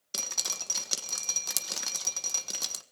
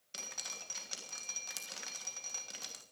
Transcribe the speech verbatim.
(no speech)